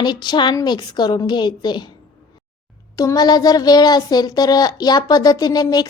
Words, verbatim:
आणि छान मिक्स करून घ्यायचे। तुम्हाला जर वेळ असेल तर या पद्धतीने मिक्स